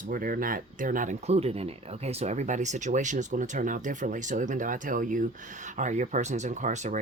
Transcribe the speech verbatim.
where they're not they're not included in it. Okay, so everybody's situation is going to turn out differently. So even though I tell you, all right, your person is incarcerated,